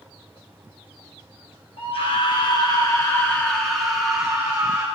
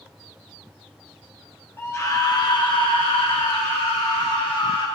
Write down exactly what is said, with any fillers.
(no speech)